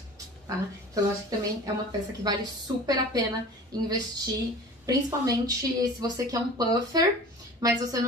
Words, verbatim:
tá? Então eu acho que também é uma peça que vale super a pena investir, principalmente se você quer um puffer, mas você não